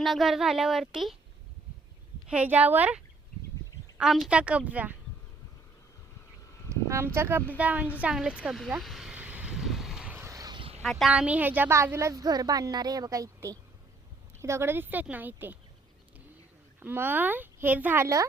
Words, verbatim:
नगर झाल्यावरती ह्याच्यावर आमचा कब्जा आमचा कब्जा म्हणजे चांगलाच कब्जा। आता आम्ही ह्याच्या बाजूलाच घर बांधणार आहे बघा, इथे दगड दिसतात ना इथे। मग हे झालं